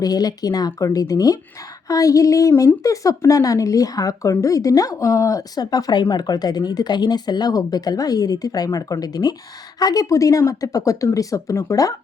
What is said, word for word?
ಏಲಕ್ಕಿನ ಹಾಕ್ಕೊಂಡಿದ್ದೀನಿ. ಇಲ್ಲಿ ಮೆಂತ್ಯ ಸೊಪ್ಪನ್ನ ನಾನಿಲ್ಲಿ ಹಾಕ್ಕೊಂಡು ಇದನ್ನು ಸ್ವಲ್ಪ ಫ್ರೈ ಮಾಡ್ಕೊಳ್ತಾ ಇದ್ದೀನಿ. ಇದು ಕಹಿನೆಸ್ ಎಲ್ಲ ಹೋಗಬೇಕಲ್ವ, ಈ ರೀತಿ ಫ್ರೈ ಮಾಡ್ಕೊಂಡಿದ್ದೀನಿ. ಹಾಗೆ ಪುದೀನ ಮತ್ತು ಪ ಕೊತ್ತಂಬರಿ ಸೊಪ್ಪನ್ನು ಕೂಡ